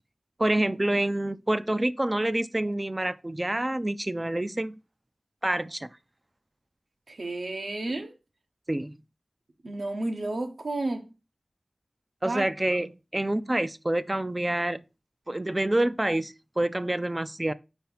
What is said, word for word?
Por ejemplo, en Puerto Rico no le dicen ni maracuyá ni chinola, le dicen parcha. ¿Qué? Sí. No, muy loco. O Pa- sea que en un país puede cambiar, pu- dependiendo del país, puede cambiar demasiado.